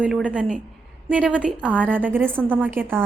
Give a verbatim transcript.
ിലൂടെ തന്നെ നിരവധി ആരാധകരെ സ്വന്തമാക്കിയ